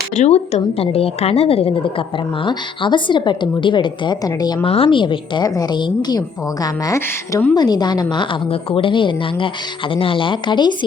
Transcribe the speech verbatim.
ரூத்தும் தன்னுடைய கணவர் இருந்ததுக்கு அப்புறமா அவசரப்பட்டு முடிவெடுத்து தன்னுடைய மாமியை விட்டு வேற எங்கேயும் போகாமல் ரொம்ப நிதானமாக அவங்க கூடவே இருந்தாங்க. அதனால் கடைசி